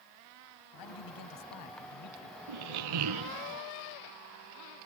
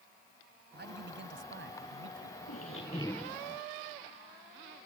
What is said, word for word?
Why did you begin to spy on the weekend?